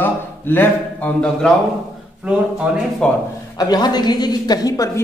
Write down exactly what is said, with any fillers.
left on the ground floor on a floor। अब यहाँ देख लीजिए कि कहीं पर भी